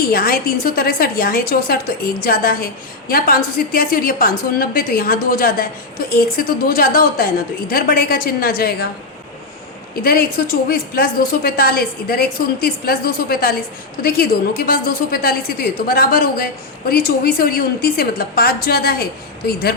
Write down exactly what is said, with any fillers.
यहाँ है तीन सौ तिरसठ, यहाँ है चौंसठ, तो एक ज़्यादा है। यहाँ पाँच सौ सत्तासी और ये पाँच सौ नब्बे, तो यहाँ दो ज़्यादा है। तो एक से तो दो ज़्यादा होता है ना, तो इधर बड़े का चिन्ह आ जाएगा। इधर एक सौ चौबीस प्लस दो सौ पैंतालीस, इधर एक सौ उनतीस प्लस दो सौ पैंतालीस, तो देखिए दोनों के पास दो सौ पैंतालीस है, तो ये तो बराबर हो गए। और ये चौबीस है और ये उनतीस है, मतलब पाँच ज़्यादा है, तो इधर